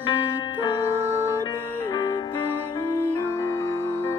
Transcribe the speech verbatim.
(no speech)